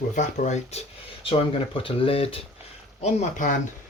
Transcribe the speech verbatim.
to evaporate. So I'm going to put a lid on my pan